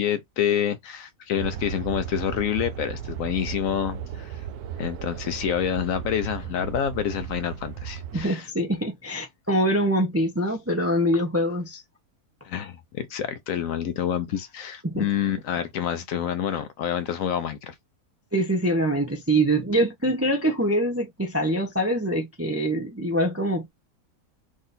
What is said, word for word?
siete, porque hay unos que dicen como este es horrible, pero este es buenísimo. Entonces sí, había una pereza, la verdad, da pereza el Final Fantasy. Sí, como ver un One Piece, ¿no? Pero en videojuegos. Exacto, el maldito One Piece. Mm, a ver, ¿qué más estoy jugando? Bueno, obviamente has jugado Minecraft. Sí, sí, sí, obviamente, sí. De- Yo cre- creo que jugué desde que salió, ¿sabes? De que igual como